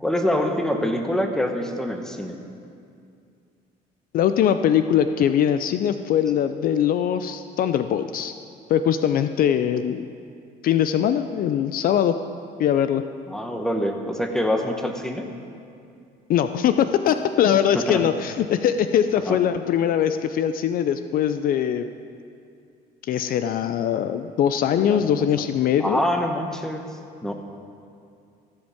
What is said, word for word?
¿Cuál es la última película que has visto en el cine? La última película que vi en el cine fue la de los Thunderbolts. Fue justamente el fin de semana, el sábado, fui a verla. Ah, órale. O sea que vas mucho al cine. No, la verdad es que no. Esta fue la primera vez que fui al cine después de, ¿qué será? ¿Dos años? ¿Dos años y medio? Ah, no manches. No.